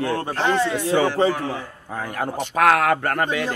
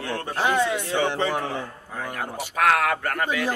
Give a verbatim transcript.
no be say so kwaduma ya no papa bra na be